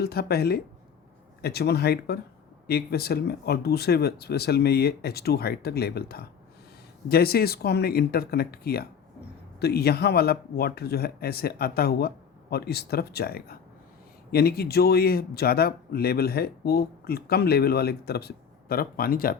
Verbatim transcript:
था पहले H one height पर एक वेसल में और दूसरे वेसल में ये एच टू हाइट तक लेवल था। जैसे इसको हमने इंटरकनेक्ट किया तो यहाँ वाला वाटर जो है ऐसे आता हुआ और इस तरफ जाएगा, यानी कि जो ये ज़्यादा लेवल है वो कम लेवल वाले की तरफ से तरफ पानी जाता